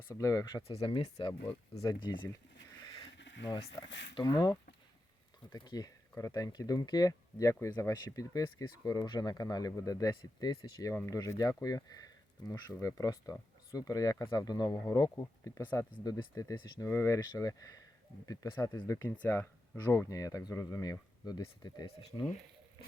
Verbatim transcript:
Особливо, якщо це за місце або за дізель. Ну ось так. Тому такі коротенькі думки. Дякую за ваші підписки. Скоро вже на каналі буде десять тисяч. Я вам дуже дякую, тому що ви просто супер. Я казав до Нового року підписатись до десять тисяч, але ви вирішили підписатись до кінця жовтня, я так зрозумів, до десять тисяч. Ну,